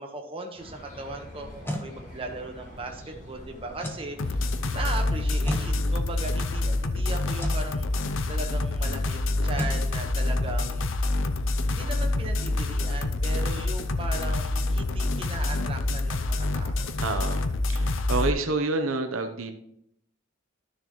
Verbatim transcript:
Mako-conscious sa katawan ko kung ako'y maglalaro ng basketball, di ba? Kasi na-appreciate it. Kumbaga, hindi, hindi ako yung parang talagang malaki yung chan na talagang hindi naman pinatitirian, pero yung parang hindi pina-attract na ng mga tao. Ah, okay, so yun, no, tawag di,